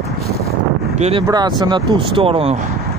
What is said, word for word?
перебраться на ту сторону.